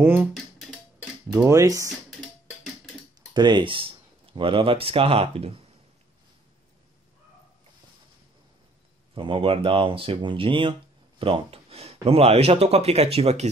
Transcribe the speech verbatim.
Um, dois, três. Agora ela vai piscar rápido. Vamos aguardar um segundinho. Pronto. Vamos lá, eu já estou com o aplicativo aqui